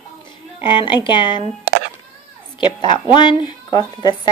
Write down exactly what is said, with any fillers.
And again, skip that one, go through the second